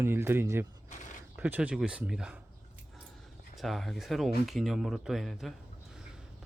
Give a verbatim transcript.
일들이 이제 펼쳐지고 있습니다. 자, 여기 새로 온 기념으로 또 얘네들